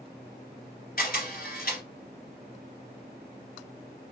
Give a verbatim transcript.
(no speech)